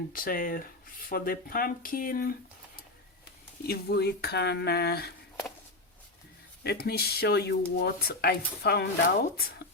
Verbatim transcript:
And uh, for the pumpkin, if we can, uh, let me show you what I found out